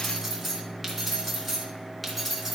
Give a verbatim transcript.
(no speech)